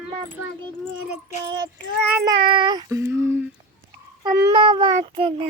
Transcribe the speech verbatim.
അമ്മ വാച്ചന